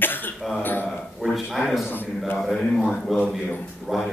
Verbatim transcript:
uh, which I know something about, but I didn't want Will to be able to write